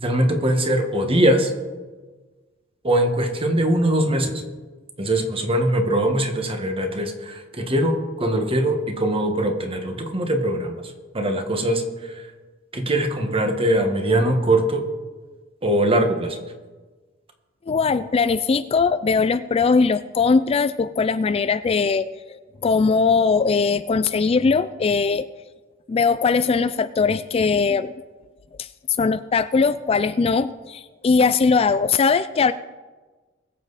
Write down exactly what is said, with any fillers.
Realmente pueden ser o días o en cuestión de uno o dos meses. Entonces, más o menos me programo siempre esa regla de tres. ¿Qué quiero? ¿Cuándo lo quiero? ¿Y cómo hago para obtenerlo? ¿Tú cómo te programas para las cosas que quieres comprarte a mediano, corto o largo plazo? Igual, planifico, veo los pros y los contras, busco las maneras de cómo eh, conseguirlo, eh, veo cuáles son los factores que son obstáculos, cuáles no, y así lo hago. ¿Sabes que